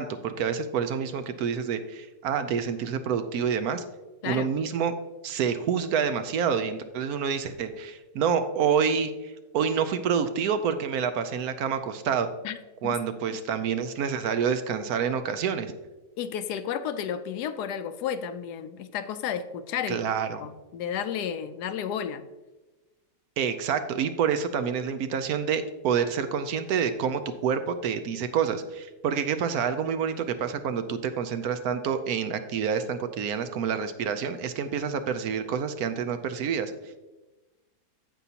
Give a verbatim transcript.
tanto, porque a veces por eso mismo que tú dices de, ah, de sentirse productivo y demás, uno Claro. mismo se juzga demasiado y entonces uno dice, eh, no, hoy, hoy no fui productivo porque me la pasé en la cama acostado, cuando pues también es necesario descansar en ocasiones. Y que si el cuerpo te lo pidió, por algo fue también. Esta cosa de escuchar el Claro. cuerpo, de darle, darle bola. Exacto, y por eso también es la invitación de poder ser consciente de cómo tu cuerpo te dice cosas. Porque ¿qué pasa? Algo muy bonito que pasa cuando tú te concentras tanto en actividades tan cotidianas como la respiración es que empiezas a percibir cosas que antes no percibías.